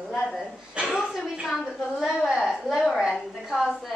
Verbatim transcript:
eleven. And also we found that the lower, lower end, the cars that